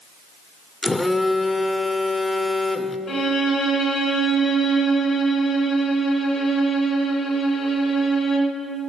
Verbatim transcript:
(no speech)